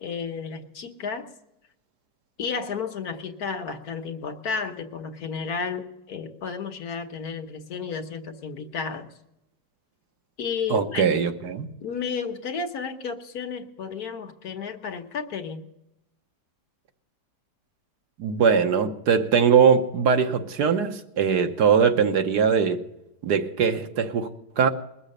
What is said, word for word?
eh, de las chicas, y hacemos una fiesta bastante importante. Por lo general eh, podemos llegar a tener entre cien y doscientos invitados. Y Ok, bueno, ok. me gustaría saber qué opciones podríamos tener para el catering. Bueno, te tengo varias opciones. eh, todo dependería de, de qué estés buscando.